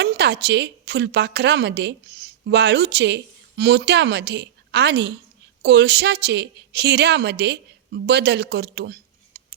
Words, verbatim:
अनंताचे फुलपाखरामध्ये, वाळूचे मोत्यामध्ये आणि कोळशाचे हिऱ्यामध्ये बदल करतो.